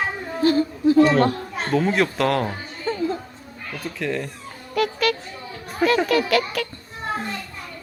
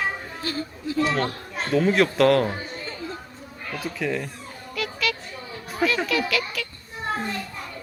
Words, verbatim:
어머, 너무 귀엽다. 어떡해.